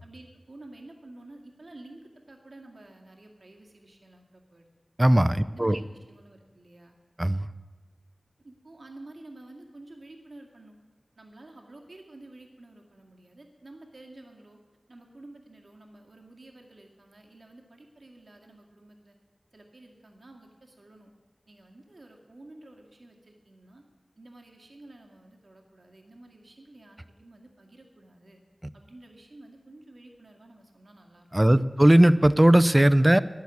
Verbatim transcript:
அப்படி இருக்கப்போ நம்ம என்ன பண்ணோம்னா, இப்பலாம் லிங்க் தட்டா கூட நம்ம நெறைய பிரைவசி விஷயம்லாம் கூட போயிடுது. ஆமா. அந்த இப்போ மாரி விஷயங்களும் இருக்கு இல்லையா? ஆமா. இப்போ அந்த மாரி நம்ம வந்து கொஞ்சம் விழிப்புணர்வு பண்ணணும். நம்மளால அவ்ளோ பேருக்கு வந்து விழிப்புணர்வு பண்ண முடியாது. நம்ம தெரிஞ்சவங்களோ, நம்ம குடும்பத்தினரோ, நம்ம ஒரு முதியவர்கள் இருக்காங்க, இல்ல வந்து படிப்பறிவு இல்லாத நம்ம குடும்பத்தில சில பேர் இருக்காங்கன்னா, அவங்க கிட்ட சொல்லணும். நீங்க வந்து ஒரு ஃபோனுன்ற ஒரு விஷயம் வச்சிருக்கீங்கன்னா, இந்த மாரி விஷயங்கள நம்ம வந்து தொடக்கூடாது. இந்த மாரி விஷயங்கள் யார்கிட்டயும் வந்து பகிரக்கூடாது. அப்படின்ற விஷயம் வந்து கொஞ்சம் விழிப்புணர்வா நம்ம சொன்னா நல்லாருக்கும். அதாவது தொழில்நுட்பத்தோட சேர்ந்த